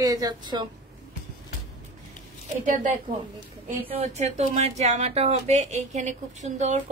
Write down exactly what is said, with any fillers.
পেয়ে যাচ্ছ। এটা দেখো, এটা হচ্ছে তোমার জামাটা হবে এইখানে খুব সুন্দর